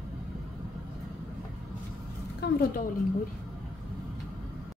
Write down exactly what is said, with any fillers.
Come rotoling, boy.